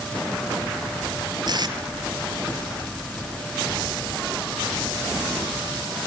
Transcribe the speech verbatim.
(no speech)